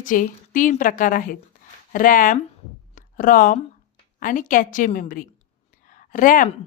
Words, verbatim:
चे तीन प्रकार आहेत, रॅम, रॉम आणि कॅचे मेमरी. रॅम